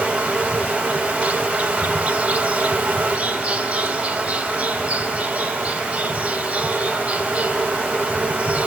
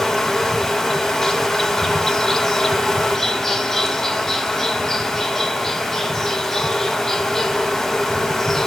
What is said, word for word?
(no speech)